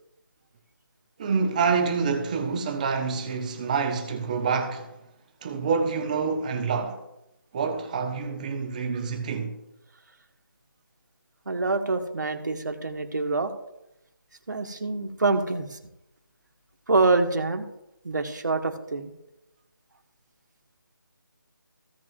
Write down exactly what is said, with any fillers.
Mm, I do that too. Sometimes it's nice to go back to what you know and love. What have you been revisiting? A lot of nineties alternative rock, Smashing Pumpkins, Pearl Jam, the sort of thing.